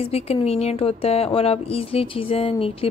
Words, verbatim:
भी कन्वीनियंट होता है और आप इजीली चीज़ें नीटली